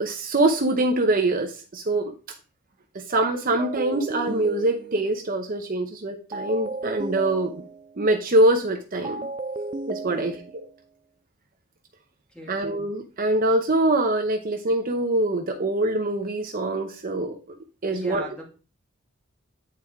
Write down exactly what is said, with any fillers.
so soothing to the ears. So some sometimes our music taste also changes with time and uh, matures with time is what I feel. Okay. And and also uh, like listening to the old movie songs so is what. Yeah, the